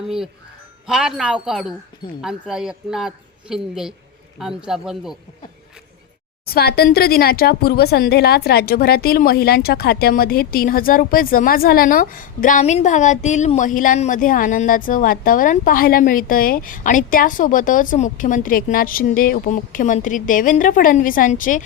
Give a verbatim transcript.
आम्ही फार नाव काढू आमचा एकनाथ शिंदे आमचा बंधू। स्वातंत्र्य दिनाच्या पूर्वसंध्येलाच राज्यभरातील महिलांच्या खात्यामध्ये तीन हजार रुपये जमा झाल्यानं ग्रामीण भागातील महिलांमध्ये आनंदाचं वातावरण पाहायला मिळतंय आणि त्यासोबतच मुख्यमंत्री एकनाथ शिंदे, उपमुख्यमंत्री देवेंद्र फडणवीसांचे